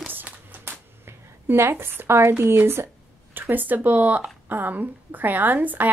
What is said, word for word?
Next are these twistable um, crayons. I